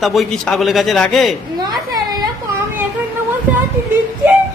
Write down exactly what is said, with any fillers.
তা বই কি ছাগলের কাছে রাখে? না স্যার, এরকম আমি এখানে বসে আছি লিখছি।